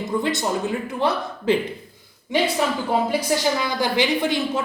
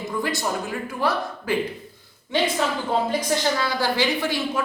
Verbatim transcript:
improve its solubility to a bit. Next, come to complexation, another very very important